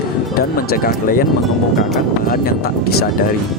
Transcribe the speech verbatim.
dan mencegah klien mengemukakan bahan yang tak disadari.